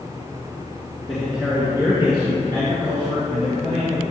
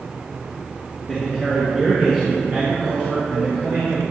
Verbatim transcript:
They can carry irrigation, agriculture, and the cleaning of